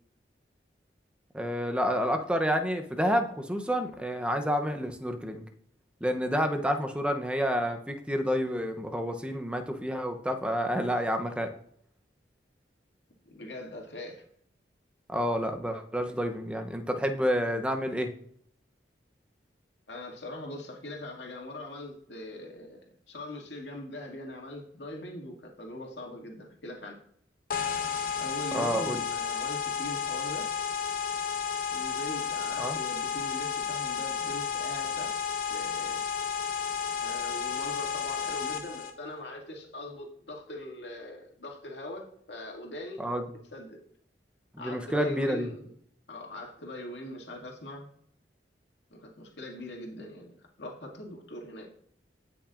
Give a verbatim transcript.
آه لا، الاكتر يعني في دهب خصوصا آه عايز اعمل سنوركلينج. لان دهب انت عارف مشهوره ان هي في كتير دايف غواصين ماتوا فيها وبتاع، فلا يا عم خير. بجد هتخاف؟ اه لا، بلاش دايفنج. يعني انت تحب نعمل ايه؟ انا بصراحه بص احكي لك على حاجه. انا مره عملت آه، شرم الشيخ جنب دهب، يعني عملت دايفنج وكانت تجربه صعبه جدا، احكي لك عنها. اول اه قول. يوم آه، عملت فيه الحوار ده. نزلت قعدت اه وديتوني اللبس بتاعهم ده، فضلت قاعد تحت. آه، آه، والمنظر طبعا حلو جدا، بس انا ما عرفتش اظبط ضغط ال- ضغط الهواء، فوداني اه اتسدت. دي قعدت مشكله بقى كبيره دي. يومين. اه قعدت بقى يومين مش عارف اسمع، وكانت مشكله كبيره جدا يعني. رحت حتى الدكتور هناك.